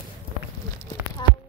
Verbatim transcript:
How